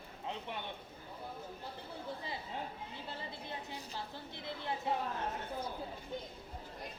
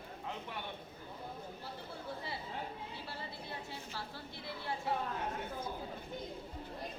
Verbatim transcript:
কত বলবো স্যার? নিবালা দেবী আছেন, বাসন্তী দেবী আছেন।